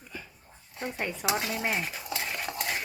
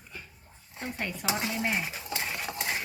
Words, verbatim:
ต้องใส่ซอสไหมแม่